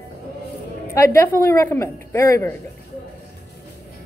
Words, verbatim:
I definitely recommend. Very, very good.